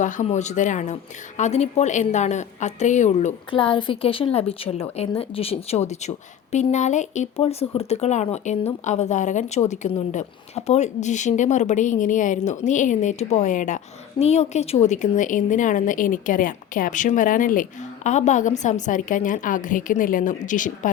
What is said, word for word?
വിവാഹമോചിതരാണ്. അതിനിപ്പോൾ എന്താണ്? അത്രയേ ഉള്ളൂ. ക്ലാരിഫിക്കേഷൻ ലഭിച്ചല്ലോ എന്ന് ജിഷിൻ ചോദിച്ചു. പിന്നാലെ ഇപ്പോൾ സുഹൃത്തുക്കളാണോ എന്നും അവതാരകൻ ചോദിക്കുന്നുണ്ട്. അപ്പോൾ ജിഷിൻ്റെ മറുപടി ഇങ്ങനെയായിരുന്നു: നീ എഴുന്നേറ്റ് പോയേടാ, നീയൊക്കെ ചോദിക്കുന്നത് എന്തിനാണെന്ന് എനിക്കറിയാം. ക്യാപ്ഷൻ വരാനല്ലേ? ആ ഭാഗം സംസാരിക്കാൻ ഞാൻ ആഗ്രഹിക്കുന്നില്ലെന്നും ജിഷിൻ പറഞ്ഞു.